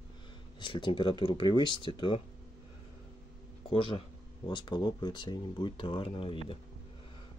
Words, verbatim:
Если температуру превысите, то кожа у вас полопается и не будет товарного вида.